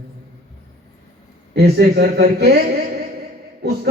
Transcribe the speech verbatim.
ऐसे कर करके उसका